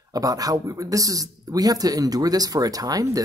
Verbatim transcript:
about how we, this is, we have to endure this for a time.